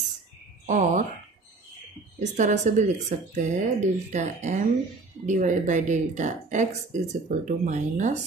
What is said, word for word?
और इस तरह से भी लिख सकते हैं delta M divide by delta x is equal to minus